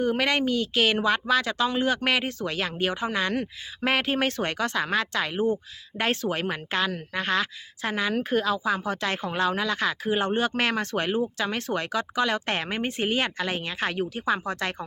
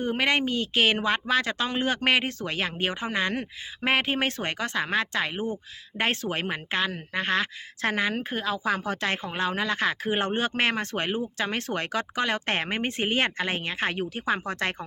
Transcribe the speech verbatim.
คือไม่ได้มีเกณฑ์วัดว่าจะต้องเลือกแม่ที่สวยอย่างเดียวเท่านั้นแม่ที่ไม่สวยก็สามารถจ่ายลูกได้สวยเหมือนกันนะคะฉะนั้นคือเอาความพอใจของเรานั่นแหละค่ะคือเราเลือกแม่มาสวยลูกจะไม่สวยก็ก็แล้วแต่ไม่ไม่ซีเรียสอะไรอย่างเงี้ยค่ะอยู่ที่ความพอใจของ